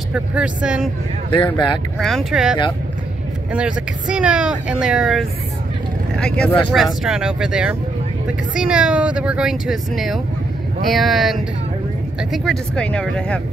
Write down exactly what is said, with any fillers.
per person. There and back. Round trip. Yep. And there's a casino, and there's, I guess, a restaurant. a restaurant over there. The casino that we're going to is new, and I think we're just going over to have